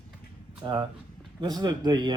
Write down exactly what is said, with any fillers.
Uh, this is the, the